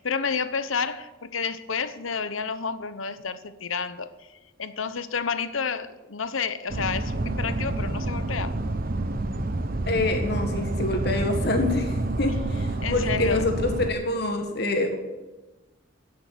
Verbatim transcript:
Pero me dio pesar porque después le dolían los hombros, no de estarse tirando. Entonces, tu hermanito, no sé, o sea, es hiperactivo, pero no se golpea. Eh, no, sí, sí se golpea bastante. ¿En Porque serio? nosotros tenemos, eh,